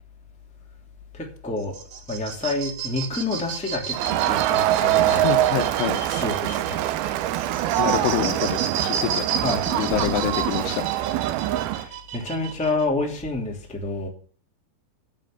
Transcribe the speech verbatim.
結構、まあ、野菜、肉の出汁が結構強いです。なるほど、やっぱり聞いてて、はい、よだれが出てきました。めちゃめちゃ美味しいんですけど、